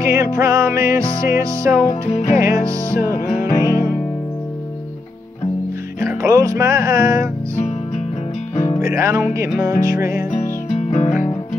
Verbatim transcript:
Broken promises soaked in gasoline, and I close my eyes, but I don't get much rest.